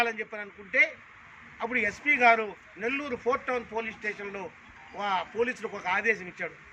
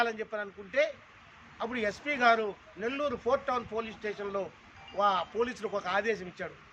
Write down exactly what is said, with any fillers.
అని చెప్పని అనుకుంటే అప్పుడు ఎస్పీ గారు నెల్లూరు ఫోర్ట్ టౌన్ పోలీస్ స్టేషన్లో పోలీసులకు ఒక ఆదేశం ఇచ్చాడు.